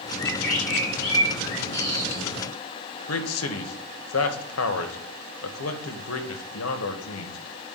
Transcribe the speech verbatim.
Great cities, vast powers, a collective greatness beyond our dreams.